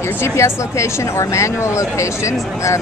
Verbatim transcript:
your G P S location or manual location. Um,